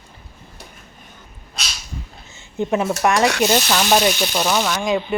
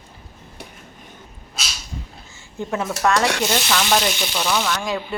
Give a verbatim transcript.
இப்போ நம்ம பாலக்கீரை சாம்பார் வைக்க போகிறோம். வாங்க எப்படி